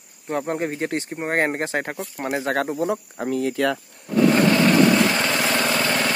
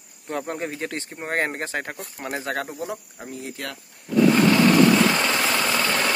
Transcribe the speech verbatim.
তো আপোনালোকে ভিডিঅ'টো স্কিপ নকৰাকৈ এনেকৈ চাই থাকক মানে জাগাটো বলক আমি এতিয়া